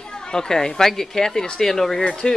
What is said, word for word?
Okay, if I can get Kathy to stand over here too.